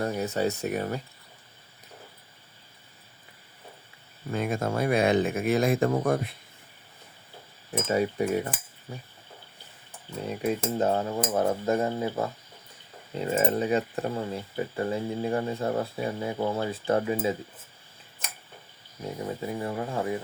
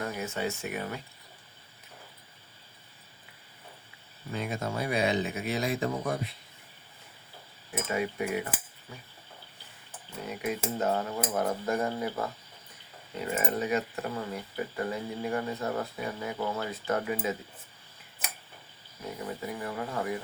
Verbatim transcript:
වගේ සයිස් එකම මේක තමයි වෑල් එක කියලා හිතමුකෝ අපි. ඒ ටයිප් එක එක. මේක ඉතින් දානකොට වරද්ද ගන්න එපා. මේ වෑල් එක ඇත්තටම මේ පෙට්‍රල් එන්ජින් එක නිසා ප්‍රශ්නයක් නැහැ. කොහොම හරි ස්ටාර්ට් වෙන්න ඇති. මේක මෙතනින් ගමනට හරියට